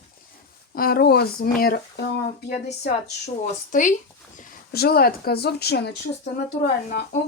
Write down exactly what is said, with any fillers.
Розмір п'ятдесят шостий. Жилетка з овчини, чисто натуральна